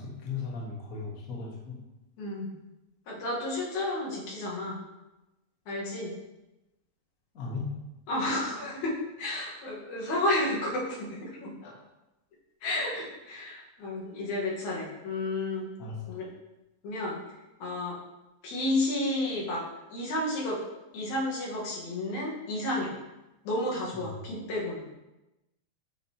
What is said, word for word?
지키는 사람이 거의 없어가지고. 응. 아, 나도 실제로는 지키잖아. 알지? 아니? 아, 사과해야 될 것 같은데, 그럼. 아, 이제 내 차례. 음, 알았어. 그러면, 어, 빚이 막 이, 삼십억, 이, 삼십억씩 있는 이상형. 너무 다 좋아. 음. 빚 빼고는.